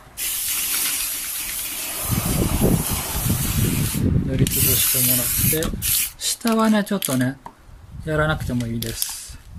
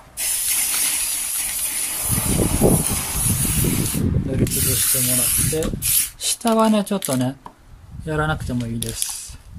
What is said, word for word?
塗りつぶしてもらって、下はね、ちょっとね、やらなくてもいいです。